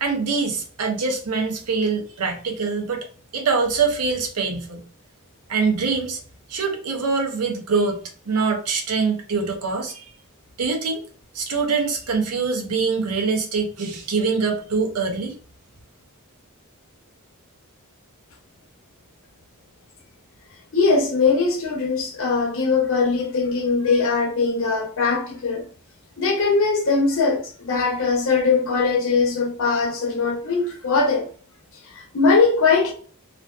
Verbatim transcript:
And these adjustments feel practical, but it also feels painful. And dreams should evolve with growth, not shrink due to cost. Do you think students confuse being realistic with giving up too early? Yes, many students uh, give up early thinking they are being uh, practical. They convince themselves that uh, certain colleges or paths are not meant for them. Money quietly